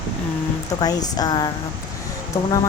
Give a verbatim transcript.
তো গাইস আর তোমরা